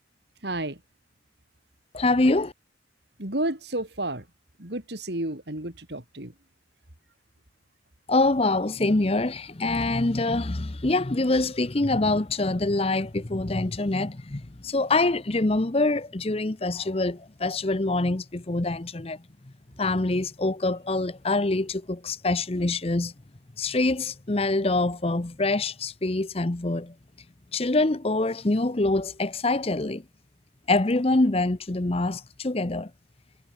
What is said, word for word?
Hi. Have you? Good so far. Good to see you and good to talk to you. Oh wow, same here. And uh, yeah, we were speaking about uh, the life before the internet. So I remember during festival festival mornings before the internet, families woke up earl- early to cook special dishes. Streets smelled of uh, fresh sweets and food. Children wore new clothes excitedly. Everyone went to the mosque together.